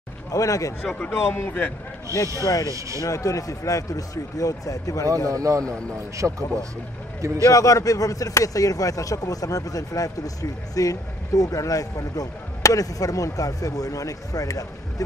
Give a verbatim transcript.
I win again. So don't move yet. Next Friday, you know, twenty-fifth, live to the street, we outside. No, no, no, no, no. Shocker Bus. Give me the yeah, I got the people from the face of Universe and Shocker Bus and represent for live to the street. Seeing two grand live on the ground. twenty-fifth of the month called February, you know, next Friday that.